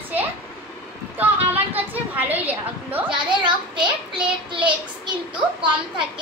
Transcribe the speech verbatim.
তো আমার কাছে ভালোই লাগলো। যাদের রক্তে প্লেটলেটস কিন্তু কম থাকে